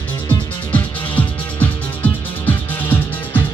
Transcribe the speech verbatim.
(no speech)